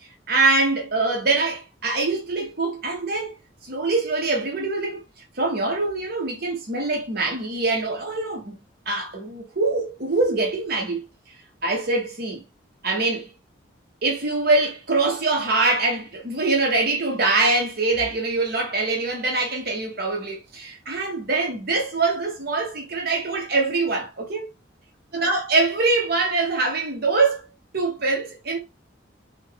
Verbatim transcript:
And uh, then I I used to like cook, and then slowly, slowly, everybody was like, "From your room, you know, we can smell like Maggie and all." Oh, you know, uh, who who's getting Maggie? I said, "See, I mean, if you will cross your heart and you know ready to die and say that you know you will not tell anyone, then I can tell you probably." And then this was the small secret I told everyone. Okay, so now everyone is having those two pins in